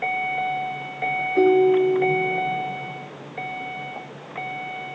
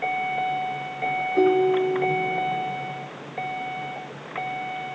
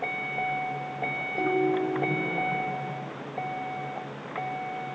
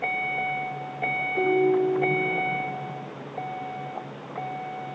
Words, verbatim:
(no speech)